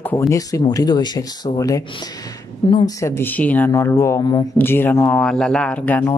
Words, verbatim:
E sui muri dove c'è il sole non si avvicinano all'uomo, girano alla larga, non